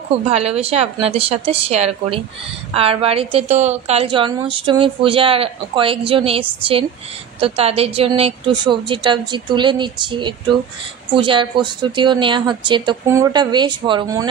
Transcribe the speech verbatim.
খুব ভালোবেসে আপনাদের সাথে শেয়ার করি। আর বাড়িতে তো কাল জন্মাষ্টমীর পূজার কয়েকজন এসছেন, তো তাদের জন্য একটু সবজি টবজি তুলে নিচ্ছি, একটু পূজার প্রস্তুতিও নেওয়া হচ্ছে। তো কুমড়োটা বেশ বড়, মনে